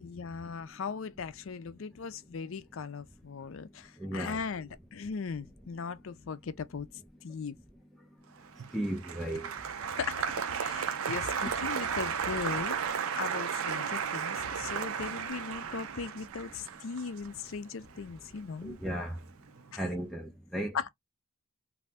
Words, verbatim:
Yeah, how it actually looked, it was very colorful. Yeah, And not to forget about Steve. Steve, right. You're speaking with a girl about Stranger Things, so there will be no topic without Steve in Stranger Things, you know. Yeah, Harrington, right?